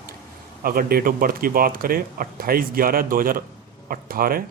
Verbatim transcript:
अगर date of birth की बात करें अट्ठाईस ग्यारह दो हज़ार अट्ठारह